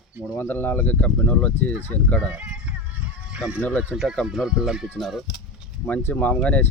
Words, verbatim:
మూడు వందల నాలుగు కంపెనీ వాళ్ళు వచ్చి చేనుకాడ కంపెనీ వాళ్ళు వచ్చింటే కంపెనీ వాళ్ళు పిల్లలు పంపించినారు. మంచి మామగానే